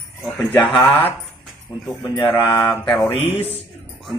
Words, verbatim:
penjahat, untuk menyerang teroris,